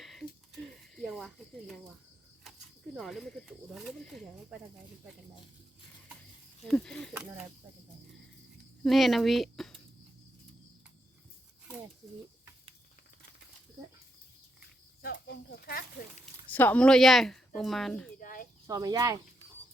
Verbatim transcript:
ยังวะมันคือยังวะคือหนอนหรือมันคือตู่หนอนหรือมันคือยังไปทางไหนไปทางไหนมันคืออะไรไปทางไหนแน่นะวิแน่ชีวิตเสาะมึงเถอะครับเถอะเสาะมึงเลยยายประมาณเสาะไม่ยาย